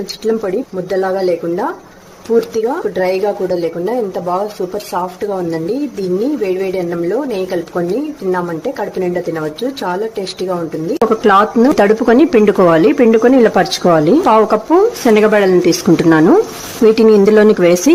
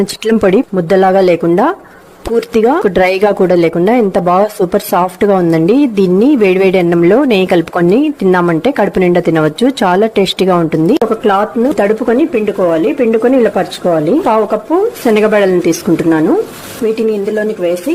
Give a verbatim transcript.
చిట్లం పొడి ముద్దలాగా లేకుండా పూర్తిగా డ్రైగా కూడా లేకుండా ఎంత బాగా సూపర్ సాఫ్ట్ గా ఉందండి. దీన్ని వేడివేడి అన్నంలో నెయ్యి కలుపుకొని తిన్నామంటే కడుపు నిండా తినవచ్చు. చాలా టేస్టీగా ఉంటుంది. ఒక క్లాత్ ను తడుపుకొని పిండుకోవాలి. పిండుకొని ఇలా పరుచుకోవాలి. పావు కప్పు శనగబెడలను తీసుకుంటున్నాను. వీటిని ఇందులోనికి వేసి